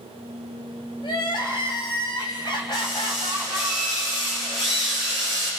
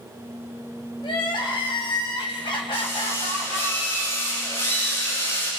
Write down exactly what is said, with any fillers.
(no speech)